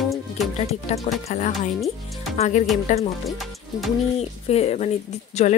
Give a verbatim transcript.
গেমটা ঠিকঠাক করে খেলা হয়নি আগের গেমটার মতোই। গুনি মানে জলের